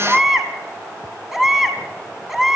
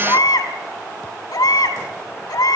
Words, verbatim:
(no speech)